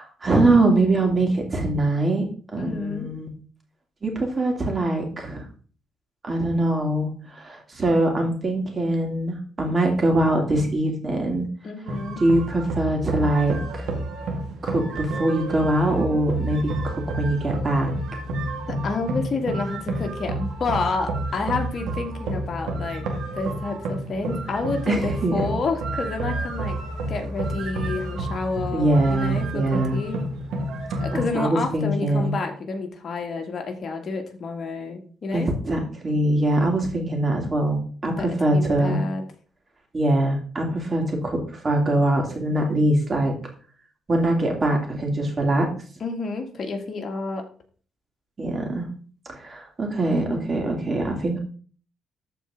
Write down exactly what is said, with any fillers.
I don't know, maybe I'll make it tonight. Mm-hmm. Um, do you prefer to like, I don't know. So I'm thinking I might go out this evening. Mm-hmm. Do you prefer to like cook before you go out or maybe cook when you get back? I obviously don't know how to cook yet, but I have been thinking about like those types of things. I would do it before because then I can like get ready, shower, yeah, you know, feel yeah. pretty. Because then after thinking. When you come back, you're gonna be tired. You're like, okay, I'll do it tomorrow. You know. Exactly. Yeah, I was thinking that as well. I but prefer to. Prepared. Yeah, I prefer to cook before I go out, so then at least like when I get back, I can just relax. Mhm. Put your feet up. Yeah. Okay. Okay. Okay. I think